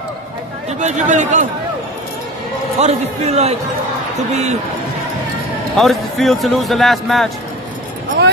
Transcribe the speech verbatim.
How does it feel like to be? How does it feel to lose the last match?